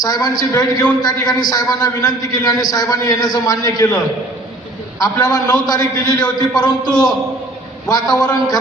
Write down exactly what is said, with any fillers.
साहेबांची भेट घेऊन त्या ठिकाणी साहेबांना विनंती केली आणि साहेबांनी येण्याचं मान्य केलं. आपल्याला नऊ तारीख दिलेली होती, परंतु वातावरण